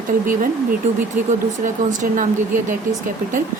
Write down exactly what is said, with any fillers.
capital B one, B to be three को दूसरा constant नाम दे दिया दैट इज कैपिटल